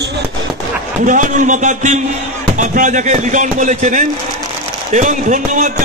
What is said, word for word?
বুরহানুল মুকাদ্দিম আপনারা যাকে লিটন বলে চেনেন, এবং ধন্যবাদ